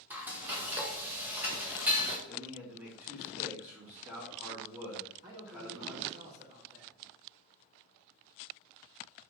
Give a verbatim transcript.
Then we had to make two stakes from stout hardwood. I don't believe anyone else about that.